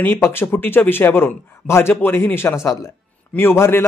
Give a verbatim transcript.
पक्षफुटीच्या विषयावरून भाजपवरही निशाणा साधलाय. मी उभारलेला